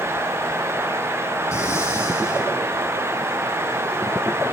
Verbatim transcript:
(no speech)